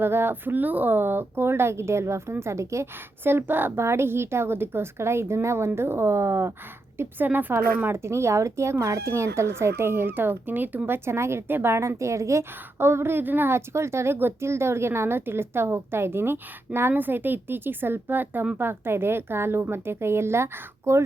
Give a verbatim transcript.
ಇವಾಗ full cold ಆಗಿದೆ ಅಲ್ವಾ ಫ್ರೆಂಡ್ಸ್, ಅದಕ್ಕೆ ಸ್ವಲ್ಪ ಬಾಡಿ ಹೀಟ್ ಆಗೋದಕ್ಕೋಸ್ಕರ ಇದನ್ನು ಒಂದು ಟಿಪ್ಸನ್ನು ಫಾಲೋ ಮಾಡ್ತೀನಿ. ಯಾವ ರೀತಿಯಾಗಿ ಮಾಡ್ತೀನಿ ಅಂತಲೂ ಸಹಿತ ಹೇಳ್ತಾ ಹೋಗ್ತೀನಿ. ತುಂಬ ಚೆನ್ನಾಗಿರುತ್ತೆ. ಬಾಣಂತಿಯರಿಗೆ ಒಬ್ಬರು ಇದನ್ನು ಹಚ್ಕೊಳ್ತಾರೆ, ಗೊತ್ತಿಲ್ಲದವ್ರಿಗೆ ನಾನು ತಿಳಿಸ್ತಾ ಹೋಗ್ತಾ ಇದ್ದೀನಿ. ನಾನು ಸಹಿತ ಇತ್ತೀಚೆಗೆ ಸ್ವಲ್ಪ ತಂಪಾಗ್ತಾ ಇದೆ ಕಾಲು ಮತ್ತು ಕೈಯೆಲ್ಲ ಕೋಲ್ಡ್